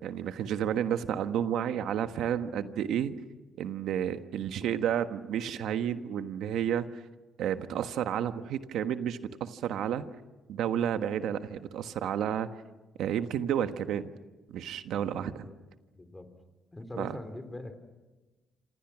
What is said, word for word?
يعني ما كانش زمان الناس بقى عندهم وعي على فعلا قد ايه ان الشيء ده مش هين، وان هي آه، بتأثر على محيط كامل، مش بتأثر على دولة بعيدة، لا هي بتأثر على آه، يمكن دول كمان، مش دولة واحدة. بالظبط. انت ف... مثلا جه في بالك